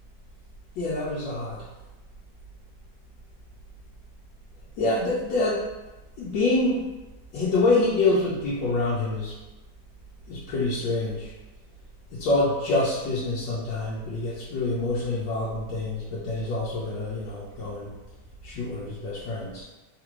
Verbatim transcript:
Yeah, that was odd. Yeah, the, the being the way he deals with the people around him is is pretty strange. It's all just business sometimes, but he gets really emotionally involved in things. But then he's also gonna, you know, go and shoot one of his best friends.